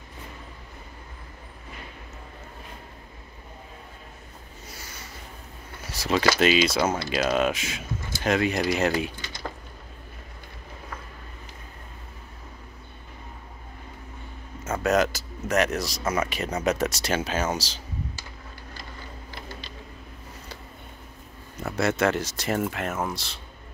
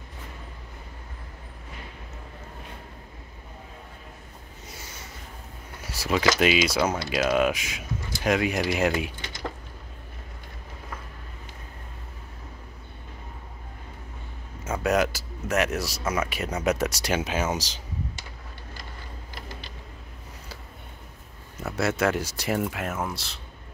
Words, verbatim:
So look at these. Oh my gosh. Heavy, heavy, heavy. I bet that is, I'm not kidding, I bet that's ten pounds. I bet that is ten pounds.